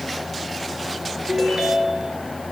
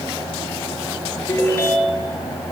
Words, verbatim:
(no speech)